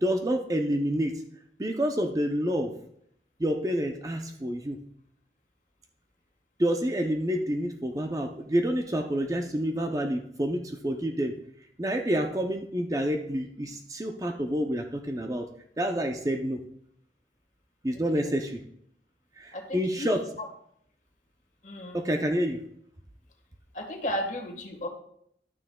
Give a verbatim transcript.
does not eliminate because of the love your parent has for you. Does it eliminate the need for verbal? They don't need to apologize to me verbally for me to forgive them. Now, if they are coming indirectly, it's still part of what we are talking about. That's why I said no. It's not necessary. I think In short, mm, okay, I can hear you. I think I agree with you.